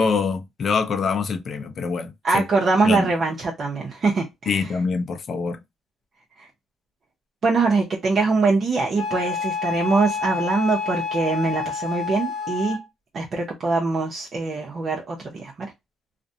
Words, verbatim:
luego, luego acordamos el premio, pero bueno, se- Acordamos la no, revancha también. sí, también, por favor. Bueno, Jorge, que tengas un buen día y pues estaremos hablando porque me la pasé muy bien y espero que podamos eh, jugar otro día, ¿vale?